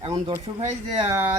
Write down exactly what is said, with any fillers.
এখন দর্শক ভাই যে